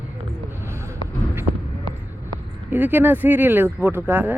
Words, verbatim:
இதுக்கு என்ன சீரியல் எதுக்கு போட்டிருக்காங்க?